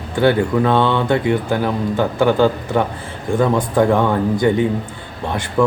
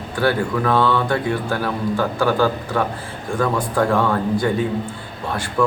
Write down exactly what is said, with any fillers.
ത്ര രഘുനാഥകീർത്തനം തത്ര തത്ര കൃതമസ്തകാഞ്ജലിം ബാഷ്പ